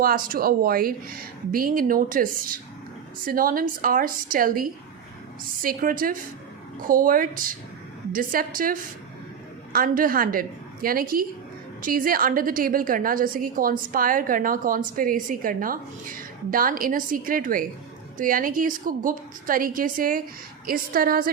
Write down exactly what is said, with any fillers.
as to avoid being noticed. Synonyms are stealthy, secretive, covert, deceptive, underhanded. यानी कि चीज़ें under the table करना, जैसे कि कॉन्स्पायर करना, कॉन्स्पिरेसी करना, डन इन अ सीक्रेट वे, तो यानी कि इसको गुप्त तरीके से इस तरह से